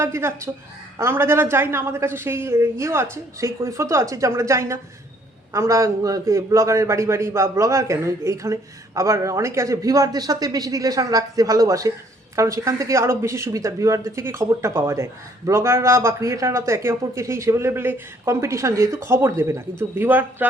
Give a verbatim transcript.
দিয়ে যাচ্ছ। আর আমরা যারা যাই না, আমাদের কাছে সেই ইয়েও আছে, সেই কৈফতও আছে যে আমরা যাই না, আমরা ব্লগারের বাড়ি বাড়ি বা ব্লগার কেন এইখানে আবার অনেকে আছে ভিউয়ারদের সাথে বেশি রিলেশন রাখতে ভালোবাসে, কারণ সেখান থেকে আরও বেশি সুবিধা, ভিউয়ারদের থেকে খবরটা পাওয়া যায়। ব্লগাররা বা ক্রিয়েটাররা তো একে অপরকে সেই সে লেভেলে কম্পিটিশান যেহেতু খবর দেবে না, কিন্তু ভিউয়াররা